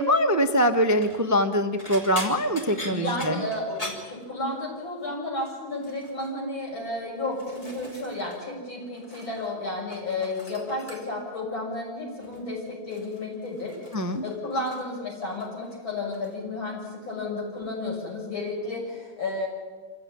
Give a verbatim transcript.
Var mı mesela böyle, hani, kullandığın bir program var mı Yani, teknolojide? eee, kullandığım programlar aslında direktman, hani, eee, yok. Çünkü şöyle, yani, ChatGPT'ler ol yani, eee, yapay zekâ programlarının hepsi bunu destekleyebilmektedir. Hıı. Eee, kullandığınız mesela matematik alanında, bir mühendislik alanında kullanıyorsanız gerekli, eee